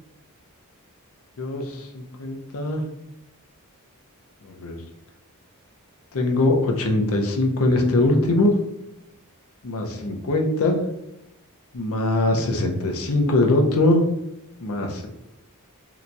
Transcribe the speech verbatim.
Yo cincuenta. Tengo ochenta y cinco en este último, más cincuenta, más sesenta y cinco del otro, más